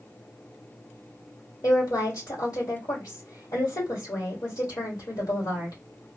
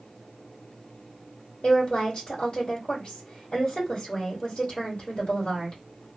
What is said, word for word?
They were obliged to alter their course, and the simplest way was to turn through the boulevard.